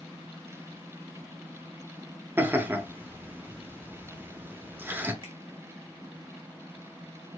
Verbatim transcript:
(no speech)